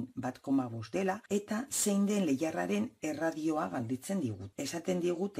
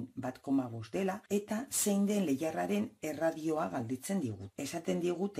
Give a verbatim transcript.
bat koma bost dela eta zein den leiharraren erradioa galdetzen digut. Esaten digut